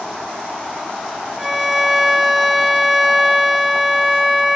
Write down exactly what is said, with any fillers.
(no speech)